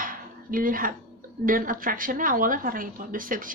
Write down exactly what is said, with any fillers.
dilihat dan attraction-nya awalnya karena itu, deception